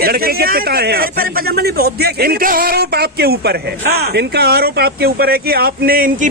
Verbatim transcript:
लड़के के पिता हैं। इनका आरोप आपके ऊपर है। हाँ। इनका आरोप आपके ऊपर है कि आपने इनकी